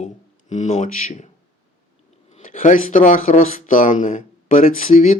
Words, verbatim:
ночі. Хай страх розтане перед світлом